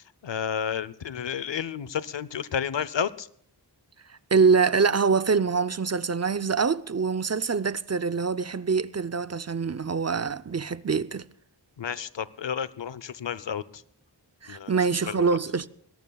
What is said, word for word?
آه، ايه المسلسل اللي انت قلت عليه، نايفز اوت؟ ال... لا هو فيلم، هو مش مسلسل. نايفز اوت ومسلسل ديكستر اللي هو بيحب يقتل دوت عشان هو بيحب يقتل. ماشي، طب ايه رأيك نروح نشوف نايفز اوت؟ نشوف ماشي الراجل خلاص بيقتل. قشطة.